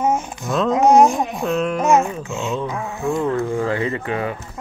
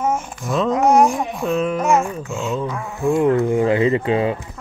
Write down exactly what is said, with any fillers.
Đó, đây thấy được